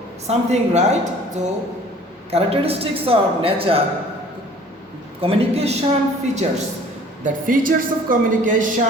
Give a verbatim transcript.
something right. So characteristics of nature, communication features. That features of communication